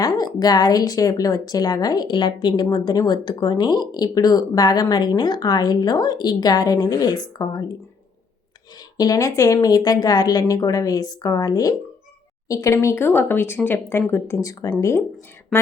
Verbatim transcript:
గారెల షేప్లో వచ్చేలాగా ఇలా పిండి ముద్దని ఒత్తుకొని ఇప్పుడు బాగా మరిగిన ఆయిల్లో ఈ గారె అనేది వేసుకోవాలి. ఇలానే సేమ్ మిగతా గారెలన్నీ కూడా వేసుకోవాలి. ఇక్కడ మీకు ఒక విషయం చెప్తాను, గుర్తుంచుకోండి.